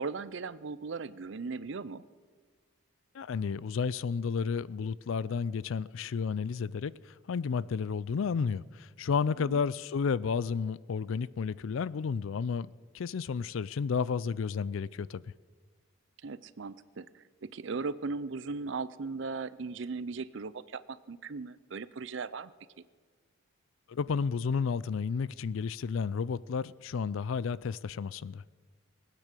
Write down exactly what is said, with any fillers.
Oradan gelen bulgulara güvenilebiliyor mu? Yani uzay sondaları bulutlardan geçen ışığı analiz ederek hangi maddeler olduğunu anlıyor. Şu ana Hı kadar hı. su ve bazı mo- organik moleküller bulundu ama kesin sonuçlar için daha fazla gözlem gerekiyor tabii. Evet, mantıklı. Peki Avrupa'nın buzunun altında incelenebilecek bir robot yapmak mümkün mü? Böyle projeler var mı peki? Avrupa'nın buzunun altına inmek için geliştirilen robotlar şu anda hala test aşamasında.